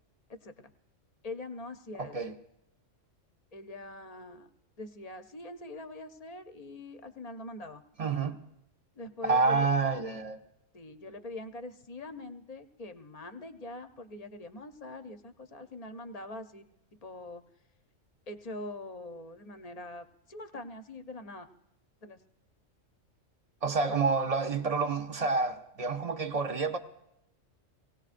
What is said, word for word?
etcétera. Ella no hacía okay. eso. Ella decía, sí, enseguida voy a hacer, y al final no mandaba. Uh-huh. Después, ah, yo, yeah. sí, yo le pedía encarecidamente que mande ya, porque ya queríamos avanzar y esas cosas. Al final mandaba así, tipo, hecho de manera simultánea, así de la nada. Entonces, O sea, como, lo, y- pero lo, o sea, digamos como que corría para